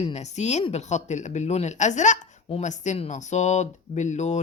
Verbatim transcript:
مثلنا س بالخط باللون الأزرق ومثلنا ص باللون